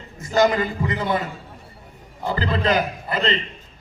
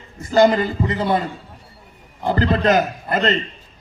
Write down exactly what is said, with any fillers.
இஸ்லாமியர்கள் புனிதமானது. அப்படிப்பட்ட அதை